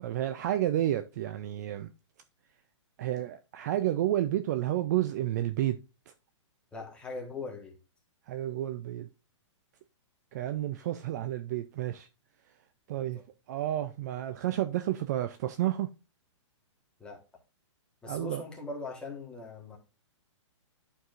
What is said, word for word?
طب هي الحاجة ديت يعني هي حاجة جوه البيت ولا هو جزء من البيت؟ لا، حاجة جوه البيت. حاجة جوه البيت، كيان منفصل عن البيت، ماشي. طيب بالظبط. اه مع الخشب داخل في ط- في تصنيعها؟ لا، بس بص الله. ممكن برضو عشان آه، ما